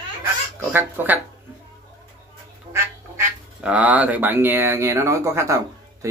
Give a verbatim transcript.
Có khách, có khách. Đó, thì bạn nghe nghe nó nói có khách không?